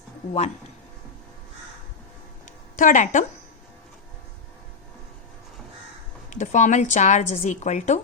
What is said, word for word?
one. Third atom, the formal charge is equal to